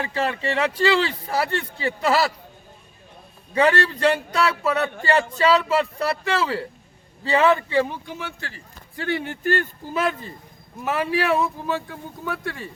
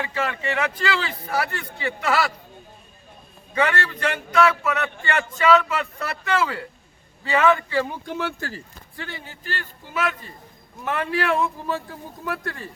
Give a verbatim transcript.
सरकार के रची हुई साजिश के तहत गरीब जनता पर अत्याचार बरसाते हुए बिहार के मुख्यमंत्री श्री नीतीश कुमार जी, माननीय उप मुख्यमंत्री